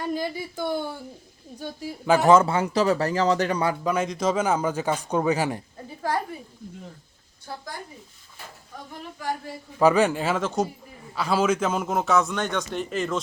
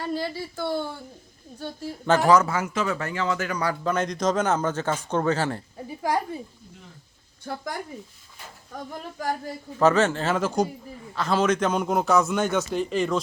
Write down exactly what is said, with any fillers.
নেডি তো যদি না ঘর ভাঙতে হবে, ভাঙে আমাদের এটা মাঠ বানাই দিতে হবে না, আমরা যে কাজ করব এখানে। এডি পারবি? সব পারবি? ও বলো পারবে। পারবেন? এখানে তো খুব আহামরি তেমন কোনো কাজ নাই, জাস্ট এই এই